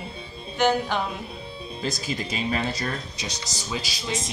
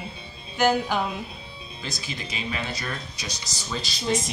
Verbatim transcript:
Then um. Basically, the game manager just switched the scene.